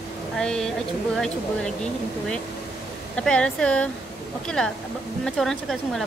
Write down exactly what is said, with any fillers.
I, I cuba, I cuba lagi into it. Tapi I rasa okey lah. Macam orang cakap semua lah,